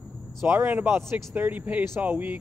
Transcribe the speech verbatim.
So I ran about six thirty pace all week.